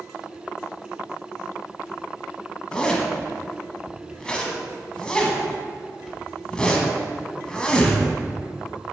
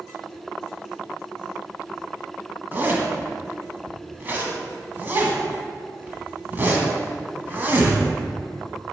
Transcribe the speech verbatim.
(no speech)